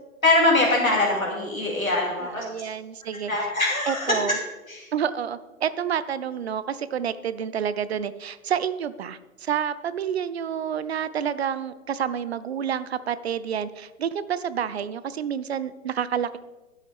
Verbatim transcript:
Pero mamaya 'pag naalala ko i i i-aano ko Oo, 'yan sige. Eto, oo, eto matanong 'no, kasi connected din talaga dun, eh. Sa inyo ba, sa pamilya niyo na talagang kasama yung magulang, kapatid, 'yan, ganyan ba sa bahay niyo? Kasi minsan nakakalaki